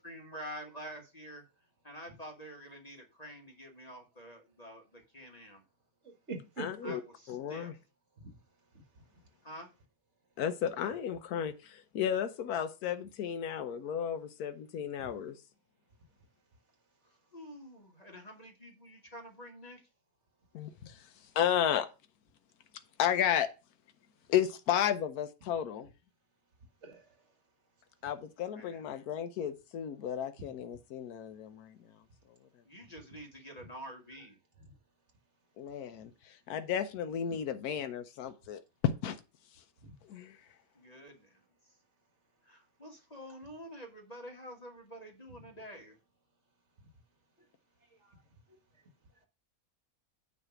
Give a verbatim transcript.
cream ride last year, and I thought they were going to need a crane to get me off the, the, the Can-Am. I was stiff. Huh? I said, I am crying. Yeah, that's about seventeen hours, a little over seventeen hours. Ooh, and how many people are you trying to bring, Nick? Uh, I got, it's five of us total. I was going to bring my grandkids too, but I can't even see none of them right now. So whatever. You just need to get an R V. Man, I definitely need a van or something. Goodness. What's going on, everybody? How's everybody doing today?